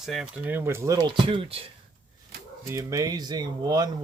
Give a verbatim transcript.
This afternoon with Little Toot, the amazing one